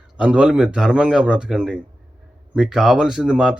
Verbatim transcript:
అందువల్ల మీరు ధర్మంగా బ్రతకండి. మీకు కావాల్సింది మాత్రం